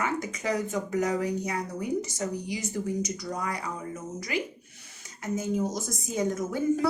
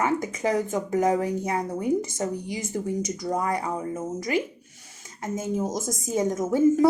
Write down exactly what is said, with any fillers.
The clothes are blowing here in the wind, so we use the wind to dry our laundry. And then you'll also see a little windmill.